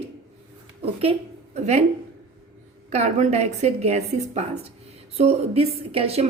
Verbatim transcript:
Okay, when carbon dioxide gas is passed, so this calcium